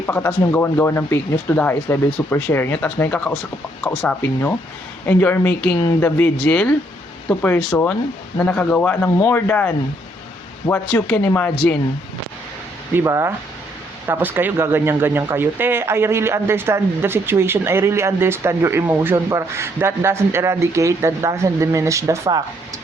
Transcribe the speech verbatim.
Pakataas nyo gawan-gawan ng fake news to the highest level, super share nyo. Tapos ngayon kakausapin nyo. And you are making the vigil to person na nakagawa ng more than what you can imagine. Diba? Tapos kayo, gaganyan-ganyan kayo. Te, I really understand the situation. I really understand your emotion. But that doesn't eradicate, that doesn't diminish the fact